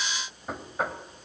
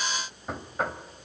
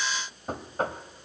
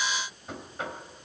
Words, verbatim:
(no speech)